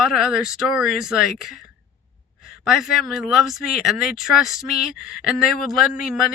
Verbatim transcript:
A lot of other stories, like, my family loves me and they trust me and they would lend me money